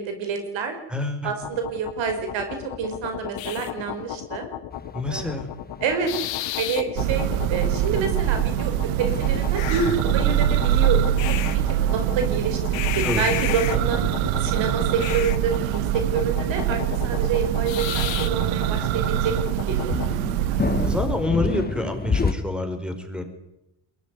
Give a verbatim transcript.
de biletler aslında bu yapay zekâ birçok insan da mesela inanmıştı. Mesela? Evet, hani, şey, eee, şimdi mesela video kalitelerinden iyi ayırt edebiliyoruz ama tabii ki bu daha da geliştikçe Evet. belki zamanla sinema sektöründe, film sektöründe de artık sadece yapay zekâyı kullanmaya başlayabilecek gibi geliyor. Zaten onları yapıyor yapmaya çalışıyorlardı diye hatırlıyorum.